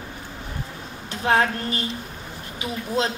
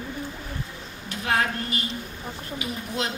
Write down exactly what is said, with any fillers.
Dwa dni, tu głód